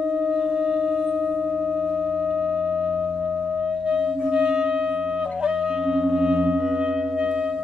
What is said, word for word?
(no speech)